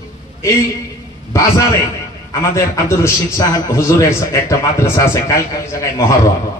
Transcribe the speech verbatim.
এই বাজারে আমাদের আব্দুর রশিদ সাহেব হুজুরের একটা মাদ্রাসা আছে, কালকে ওই জায়গায় মহরম।